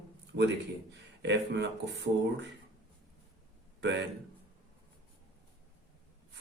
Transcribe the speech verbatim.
वो देखिए एफ में आपको फोर ट्वेल्व